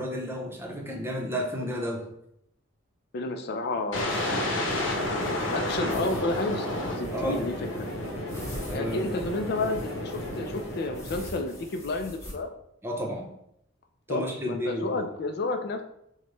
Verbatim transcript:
الراجل ده ومش عارف ايه كان جامد. لا فيلم جامد قوي. فيلم الصراحة اكشن اه وكل حاجه، بس تفاصيل دي فكره يعني. انت طب انت بقى شفت شفت مسلسل بيكي بلايندرز بقى؟ اه طبعا طبعا. انت ذوقك ذوقك نفس